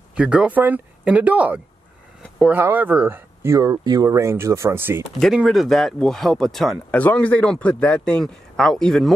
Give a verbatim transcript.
your girlfriend, and a dog. Or however you, you arrange the front seat. Getting rid of that will help a ton. As long as they don't put that thing out even more.